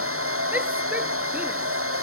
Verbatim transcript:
Mister Penis.